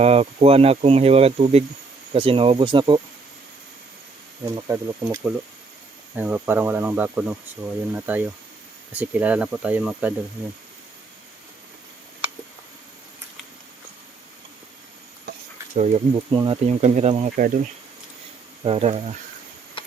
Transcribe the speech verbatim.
Uh, kukuha na akong mahiwagang tubig kasi naubos na po. Ayan, makadulo kumukulo. Ayan, parang wala nang bako, no? So ayun na tayo. Kasi kilala na po tayo mga kadol. Ayan. So i-book muna natin yung camera mga kadol para